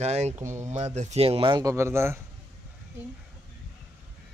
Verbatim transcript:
Caen como más de cien mangos, ¿verdad? Sí.